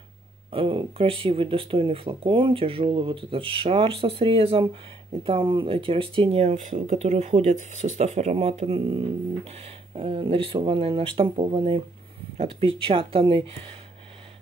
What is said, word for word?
Красивый, достойный флакон, тяжелый вот этот шар со срезом. И там эти растения, которые входят в состав аромата, нарисованные, наштампованные, отпечатанные.